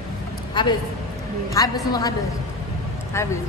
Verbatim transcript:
habis habis semua habis habis